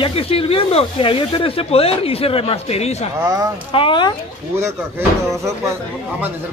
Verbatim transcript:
Ya que estoy viendo, le avientan este poder y se remasteriza. Ah, ah. Pura cajeta, vas a amanecer